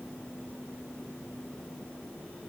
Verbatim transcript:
(no speech)